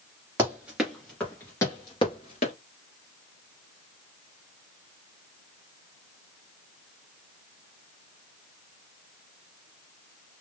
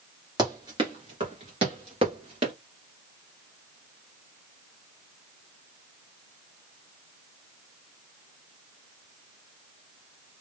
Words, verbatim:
(no speech)